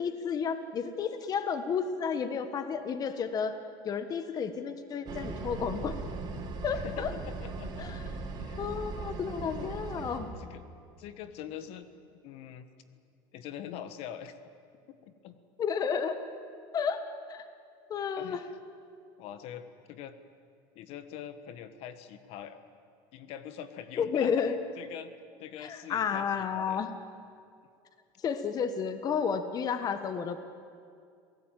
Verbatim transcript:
第一次遇到，也是第一次听到这种故事啊，也没有发现，也没有觉得有人第一次跟你见面就会叫你脱光光。哦，真的很好笑。这个这个真的是，嗯，也真的很好笑哎。哎，哇，这个这个，你这这朋友太奇葩了，应该不算朋友吧？这个这个室友太奇葩了。啊，确实确实，过后我遇到他的时候，我的